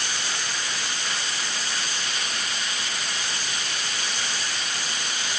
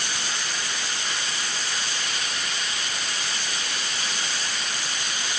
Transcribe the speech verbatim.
(no speech)